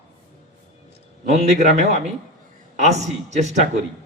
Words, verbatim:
নন্দীগ্রামেও আমি আসি, চেষ্টা করি।